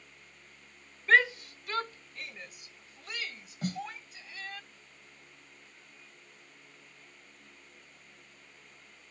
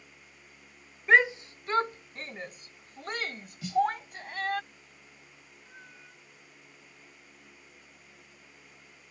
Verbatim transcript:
Mister Penis, please point and...